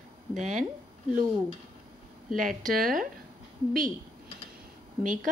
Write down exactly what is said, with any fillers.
Then loop. Letter B. Make a